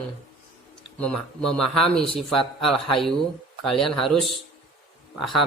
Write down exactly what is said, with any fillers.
memahami sifat al-hayyu, kalian harus paham